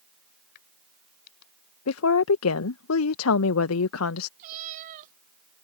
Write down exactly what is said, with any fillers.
Before I begin, will you tell me whether you condescend